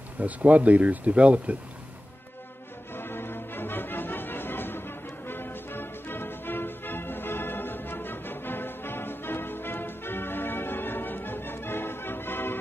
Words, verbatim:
uh, squad leaders developed it.